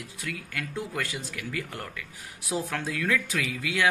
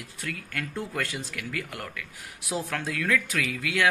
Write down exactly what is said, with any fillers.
three and two questions can be allotted. So from the unit three we have